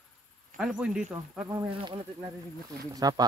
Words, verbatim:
Ano po yung dito? Parang meron ako narinig na tubig. Sapa.